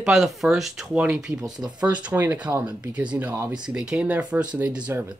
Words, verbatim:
by the first twenty people. So the first twenty to comment, because, you know, obviously they came there first, so they deserve it.